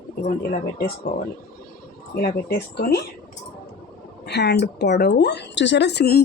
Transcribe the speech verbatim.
ఇదిగోండి ఇలా పెట్టేసుకోవాలి. ఇలా పెట్టేసుకొని హ్యాండ్ పొడవు చూసారా సింపుల్